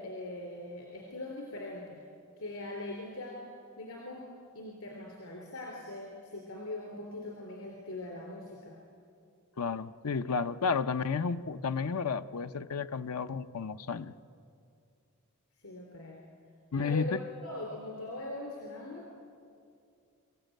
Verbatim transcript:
eh, estilos diferentes, que al ellos ya, digamos, internacionalizarse, sí cambió un poquito también el estilo de la música. Claro, sí, claro, claro, también es un, pu- también es verdad, puede ser que haya cambiado con, con los años. Sí, lo creo. Me Pero dijiste, igual como todo, como todo va evolucionando,